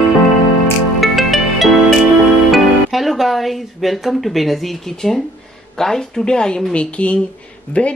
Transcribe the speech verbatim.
Hello guys, welcome to Benazir Kitchen. Guys, today I am making very